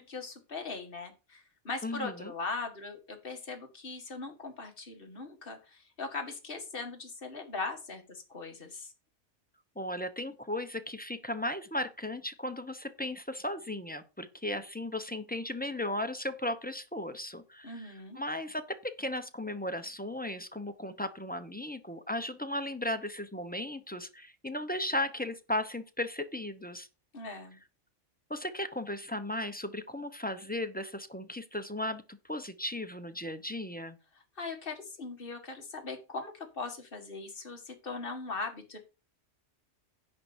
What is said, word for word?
que eu superei, né. Mas por outro Uhum. lado, eu eu percebo que se eu não compartilho nunca, eu acabo esquecendo de celebrar certas coisas. Olha, tem coisa que fica mais marcante quando você pensa sozinha, porque assim você entende melhor o seu próprio esforço. Uhum. Mas até pequenas comemorações, como contar para um amigo, ajudam a lembrar desses momentos e não deixar que eles passem despercebidos. É. Você quer conversar mais sobre como fazer dessas conquistas um hábito positivo no dia a dia? Ah, eu quero sim, viu. Eu quero saber como que eu posso fazer isso se tornar um hábito